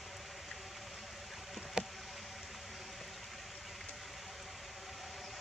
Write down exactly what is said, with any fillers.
(no speech)